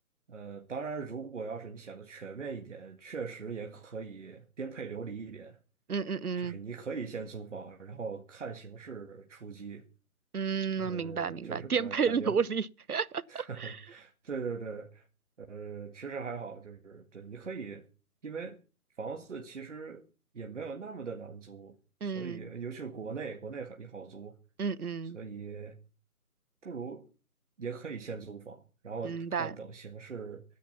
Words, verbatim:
呃，当然，如果要是你想的全面一点，确实也可以颠沛流离一点，嗯嗯就是嗯你可以先租房，然后看形势出击。嗯，明白呃，明白，就是颠沛感感觉，流离。对对对，呃，其实还好，就是对，你可以，因为房子其实也没有那么的难租，所以嗯尤其是国内，国内很也好租，嗯嗯，所以不如也可以先租房，然后明白。看等形势。